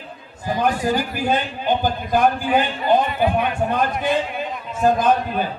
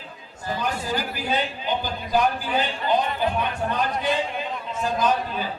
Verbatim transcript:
समाज सेवक भी है और पत्रकार भी है और समाज के सरदार भी है।